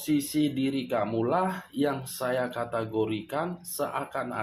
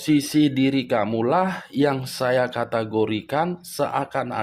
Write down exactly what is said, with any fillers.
Sisi diri kamulah yang saya kategorikan seakan-akan